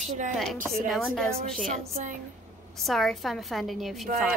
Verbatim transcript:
thing, so no one knows who she is. Sorry if I'm offending you if you thought.